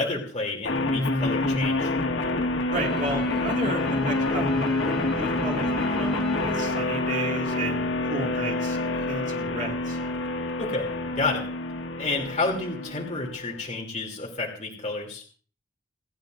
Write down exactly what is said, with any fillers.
weather play in the leaf color change? Right. Well, weather affects how leaf colors become with sunny days and cool nights, pinks and reds. Okay, got it. And how do temperature changes affect leaf colors?